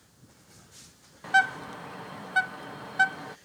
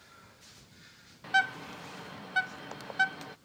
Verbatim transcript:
(no speech)